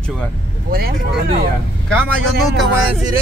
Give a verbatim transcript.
Buenos días. Cama, yo nunca voy a decir eso.